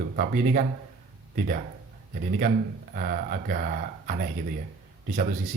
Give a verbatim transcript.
Tapi ini kan tidak. Jadi ini kan uh, agak aneh gitu ya. Di satu sisi